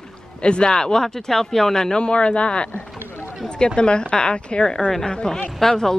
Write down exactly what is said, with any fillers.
is that we'll have to tell Fiona no more of that. Let's get them a, a, a carrot or an apple. That was a